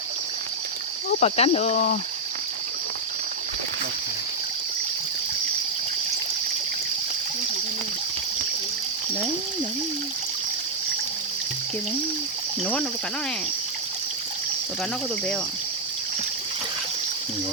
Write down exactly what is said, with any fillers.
โอ้ปากกันโอ้đấy đấy kia đấy nó nó có cả nó này có cả nó có tụi béo